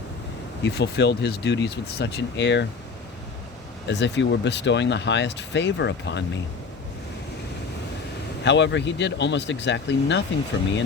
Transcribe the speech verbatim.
He fulfilled his duties with such an air, as if he were bestowing the highest favor upon me. However, he did almost exactly nothing for me